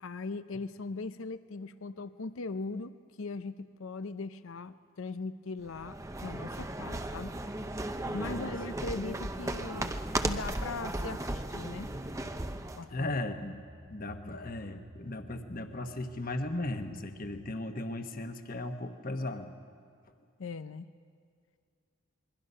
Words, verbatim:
Aí eles são bem seletivos quanto ao conteúdo que a gente pode deixar transmitir lá. Mas a gente acredita que dá para se assistir, né? É, dá para é, dá pra, dá pra assistir mais ou menos. É que ele tem, tem umas cenas que é um pouco pesado. É, né?